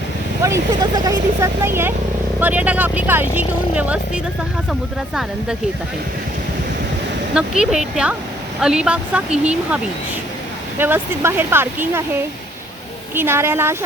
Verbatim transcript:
पण इथे तसं काही दिसत नाही आहे. पर्यटक आपली काळजी घेऊन व्यवस्थित असा हा समुद्राचा आनंद घेत आहे. नक्की भेट द्या अलिबागचा किहीम हा बीच. व्यवस्थित बाहेर पार्किंग आहे, किनाऱ्याला